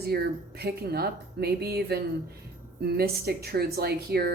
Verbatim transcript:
you're picking up maybe even mystic truths, like you're